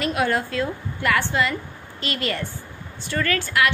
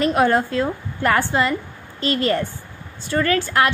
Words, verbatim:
Good morning all of you. Class one E V S. Students, आज